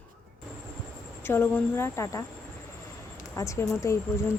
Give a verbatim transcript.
চলো বন্ধুরা, টাটা, আজকের মতো এই পর্যন্ত।